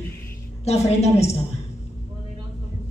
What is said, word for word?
La ofrenda no estaba.